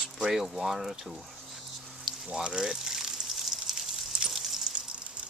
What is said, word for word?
spray of water to water it.